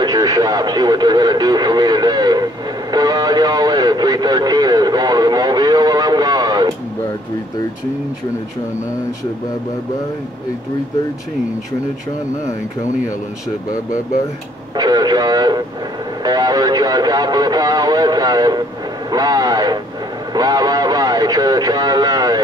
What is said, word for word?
Your shop, see what they're going to do for me today. Pull on y'all later. three thirteen is going to the Mobile and I'm gone. By three thirteen, Trinitron nine said bye bye bye. A three thirteen, Trinitron nine, Coney Ellen said bye bye bye. Trinitron, hey, I heard you on top of the pile that time. Bye. Bye bye bye, Trinitron nine.